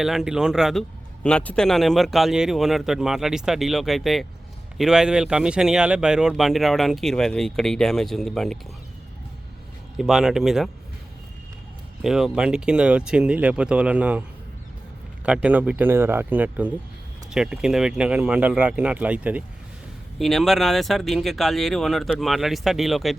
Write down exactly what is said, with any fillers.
ఎలాంటి లోన్ రాదు. నచ్చితే నా నెంబర్ కాల్ చేయరి, ఓనర్ తోటి మాట్లాడిస్తా. డీలోకి అయితే ఇరవై ఐదు వేలు కమిషన్ ఇవ్వాలి. బై రోడ్ బండి రావడానికి ఇరవై ఐదు వేలు. ఇక్కడ ఈ డ్యామేజ్ ఉంది బండికి, ఈ బానట్ మీద ఏదో బండి కింద వచ్చింది, లేకపోతే వాళ్ళన్నా కట్టెనో బిట్టనో ఏదో రాకినట్టుంది. చెట్టు కింద పెట్టినా కానీ మండలు రాకినా అట్లా అవుతుంది. ఈ నెంబర్ నాదే సార్, దీనికే కాల్ చేయరి, ఓనర్ తోటి మాట్లాడిస్తా. డీలోకి అయితే